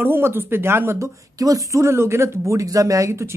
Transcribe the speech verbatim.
पढ़ो मत, उस पर ध्यान मत दो, केवल सुन लोगे ना तो बोर्ड एग्जाम में आएगी तो